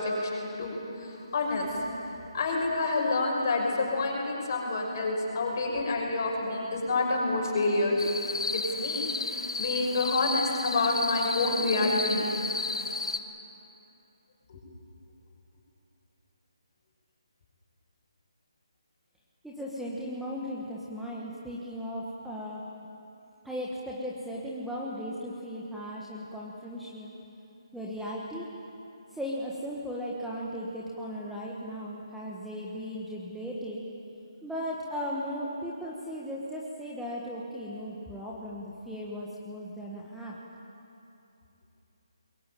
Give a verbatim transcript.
section two. Honest. I think I have learned that disappointing someone else's outdated idea of me is not a mood failure. It's me being honest about my own reality. It's a setting boundary with a smile. Speaking of, uh, I expected setting boundaries to feel harsh and confrontational. The reality, saying a simple "I can't take that on a right now" has they been debating. But uh, more people say this, just say that okay, no problem. The fear was worse than the act.